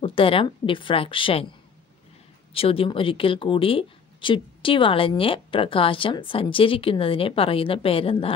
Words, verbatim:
ഉത്തരം ഡിഫ്രാക്ഷൻ. ചോദ്യം ഒരിക്കൽ കൂടി. ചുറ്റി വളഞ്ഞ് പ്രകാശം സഞ്ചരിക്കുന്നതിനെ പറയുന്ന പേരെന്താണ്?